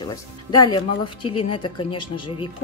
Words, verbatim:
Далее малофтилин, это, конечно же, вико.